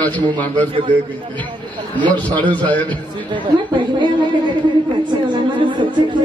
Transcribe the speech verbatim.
Memandang gede gitu, nomor satu saya.